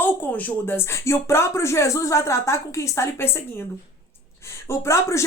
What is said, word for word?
ou com Judas. E o próprio Jesus vai tratar com quem está lhe perseguindo. O próprio